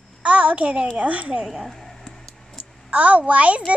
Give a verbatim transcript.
Oh, okay, there we go. There we go. Oh, why is this